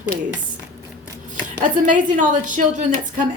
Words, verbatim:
please. It's amazing all the children that's come